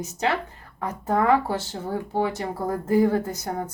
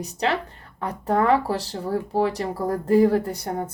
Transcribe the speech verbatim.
листя, а також ви потім, коли дивитеся на